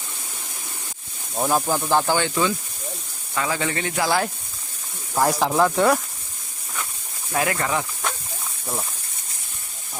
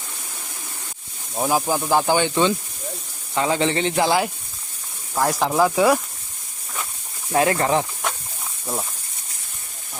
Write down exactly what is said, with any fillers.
भाऊन आपण आता जाता इथून. चांगला गलगलीत झालाय, पाय सारला तर डायरेक्ट घरात. चला.